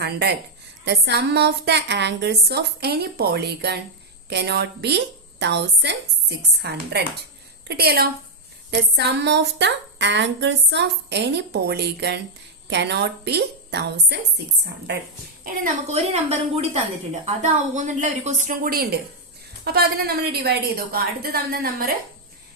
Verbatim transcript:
one hundred. The sum of the angles of any polygon cannot be one thousand six hundred. കിട്ടിയല്ലോ? The sum of the angles of any polygon cannot be one thousand six hundred. ഇനി നമുക്ക് ഒരു നമ്പറും കൂടി തന്നിട്ടുണ്ട്. അതാവുന്നുള്ള ഒരു question കൂടി ഉണ്ട്. അപ്പൊ അതിനെ നമ്മൾ ഡിവൈഡ് ചെയ്ത് നോക്കാം. അടുത്ത തന്ന നമ്പർ